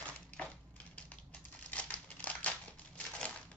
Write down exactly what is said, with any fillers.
(no speech)